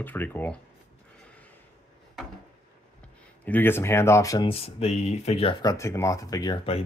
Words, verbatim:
Looks pretty cool. You do get some hand options. The figure, I forgot to take them off the figure, but he